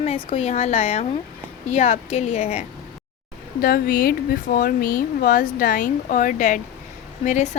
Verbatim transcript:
मैं इसको यहाँ लाया हूँ, ये आपके लिए है। The wheat before me was dying और डेड, मेरे